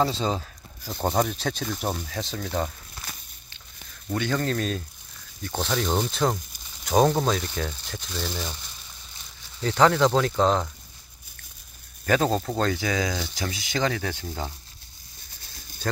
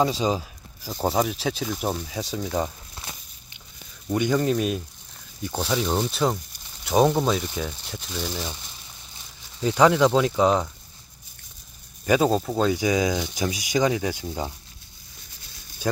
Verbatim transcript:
안에서 고사리 채취를 좀 했습니다. 우리 형님이 이 고사리 엄청 좋은 것만 이렇게 채취를 했네요. 이 다니다 보니까 배도 고프고 이제 점심시간이 됐습니다.